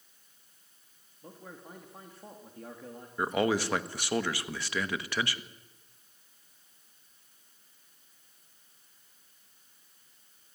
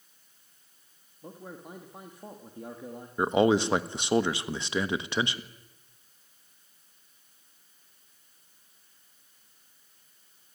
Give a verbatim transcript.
Both were inclined to find fault with the archaeological... You're always like the soldiers when they stand at attention.